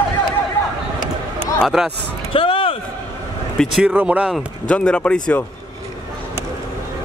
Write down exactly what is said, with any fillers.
Atrás. Pichirro Morán, Yonder Aparicio.